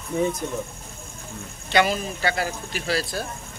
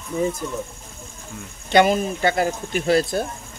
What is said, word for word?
মেয়ে ছিল। কেমন টাকার ক্ষতি হয়েছে?